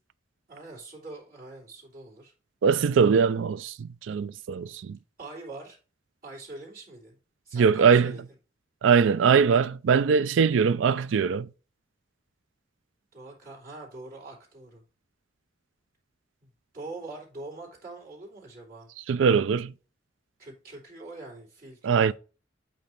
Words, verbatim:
Aynen su da aynen su da olur. Basit oluyor ama olsun. Canımız sağ olsun. Ay var. Ay söylemiş miydin? Sen Yok, kara ay söyledin. aynen ay var. Ben de şey diyorum, ak diyorum. Doğa ka ha doğru ak doğru. Doğu var. Doğmaktan olur mu acaba? Süper olur. Kök, kökü o yani. Fiil Ay kökü.